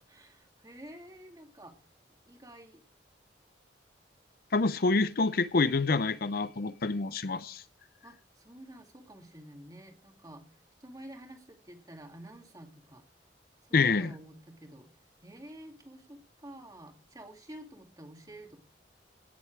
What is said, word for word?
えー、なんか意外。多分そういう人結構いるんじゃないかなと思ったりもします。あ、そうだ、そうかもしれないね。なんか人前で話すって言ったらアナウンサーとかそっちかええ。と思ったけど、えー、教職か。じゃあ教えようと思ったら教えると